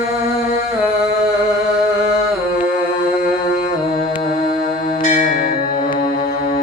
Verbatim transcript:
(no speech)